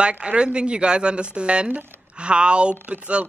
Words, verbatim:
Like, I don't think you guys understand how pizza